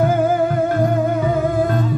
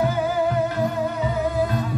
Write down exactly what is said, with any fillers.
(no speech)